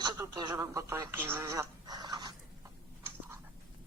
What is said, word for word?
Chcę tutaj, żeby, bo to jakiś wywiad